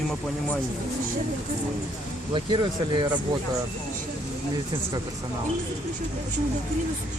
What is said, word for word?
Понимания никакого. Блокируется ли работа медицинского персонала?